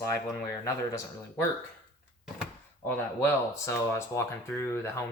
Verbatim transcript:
slide one way or another doesn't really work all that well. So I was walking through the Home